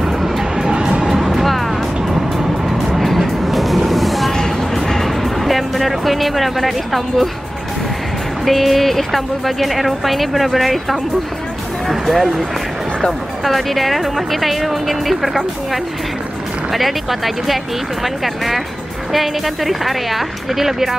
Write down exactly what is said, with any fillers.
Wah. Dan menurutku ini benar-benar Istanbul. Di Istanbul bagian Eropa ini benar-benar Istanbul. Istanbul. Kalau di daerah rumah kita ini mungkin di perkampungan. Padahal di kota juga sih, cuman karena ya ini kan turis area, jadi lebih ramai.